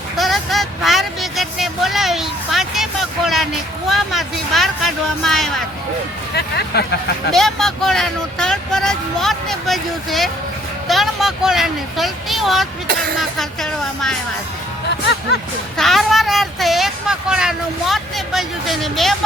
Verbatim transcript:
તરત જ ફાયર બ્રિગેડને બોલાવી પાંચે મકોડાને કુવામાંથી બહાર કાઢવામાં આવ્યા છે. બે મકોડાનું સ્થળ પર જ મોત નીપજ્યું છે. ત્રણ મકોડાને સલટી હોસ્પિટલમાં ખસેડવામાં આવ્યા છે. સારવાર અર્થે એક મકોડાનું મોત નીપજ્યું છે ને બે